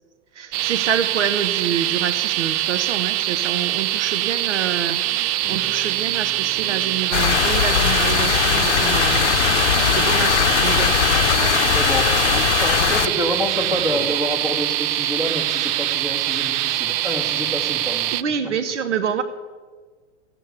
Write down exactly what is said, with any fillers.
C'est ça le problème du, du racisme de toute façon, hein, c'est ça, on, on touche bien, euh, on touche bien à ce que c'est la généralité, la généralisation. Mais bon, en tout cas, c'était vraiment sympa d'avoir abordé ce sujet-là, même si c'est pas toujours un sujet difficile, ah, un sujet facile, pardon. Oui, bien sûr, mais bon.